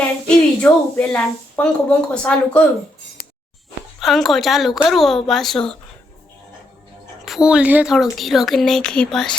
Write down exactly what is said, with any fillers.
TV જોઉં પહેલાં, પંખો બંખો ચાલુ કરું. પંખો ચાલુ કરવો પાછો, ફૂલ છે થોડોક ધીરો કરી નાખી પાછો.